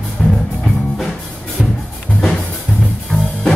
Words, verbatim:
(no speech)